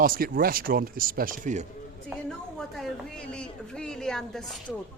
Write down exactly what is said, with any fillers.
Basket restaurant is special for you. Do you know what I really, really understood?